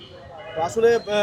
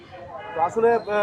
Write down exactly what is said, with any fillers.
তো আসলে